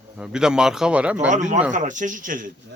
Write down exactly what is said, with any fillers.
Bir de marka var ha, ben bilmiyorum. Markalar çeşit çeşit.